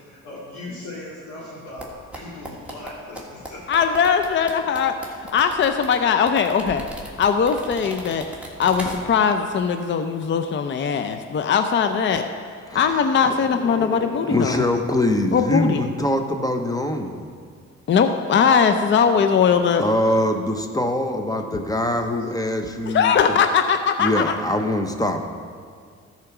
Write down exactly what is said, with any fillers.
of you saying stuff about people's lives. I never said that. I said somebody got, okay, okay. I will say that I was surprised that some niggas don't use lotion on their ass. But outside of that, I have not said nothing about nobody's booty. Michelle, though. Please. What booty? You talked about your own. Nope, my ass is always oiled up. Uh, the stall about the guy who asked you. Yeah, I won't stop.